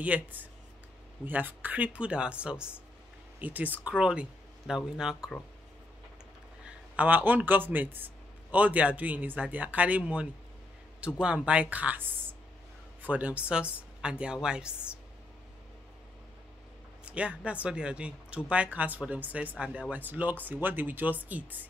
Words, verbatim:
Yet we have crippled ourselves. It is crawling that we now crawl. Our own government, all they are doing is that they are carrying money to go and buy cars for themselves and their wives. Yeah, that's what they are doing. To buy cars for themselves and their wives. Luxury, what they will just eat.